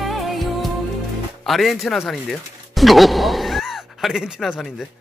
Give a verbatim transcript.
아르헨티나산인데요? 어? 아르헨티나산인데?